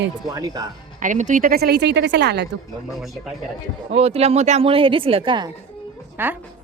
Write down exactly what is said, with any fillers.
तू आली का? अरे मी तू इथं कशाला हिच्या इथं कशाला आला तू? म्हटलं काय करायचं? हो तुला मग त्यामुळे हे दिसलं का? हा